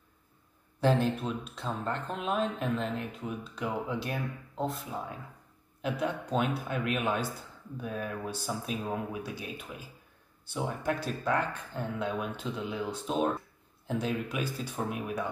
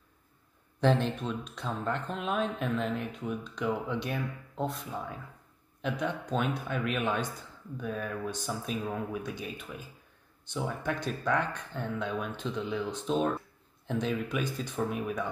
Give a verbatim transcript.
then it would come back online and then it would go again offline. At that point I realized there was something wrong with the gateway. So I packed it back and I went to the little store and they replaced it for me without